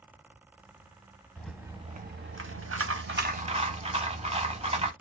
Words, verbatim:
(no speech)